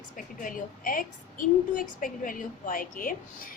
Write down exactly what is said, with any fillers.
expected value of x into expected value of Y के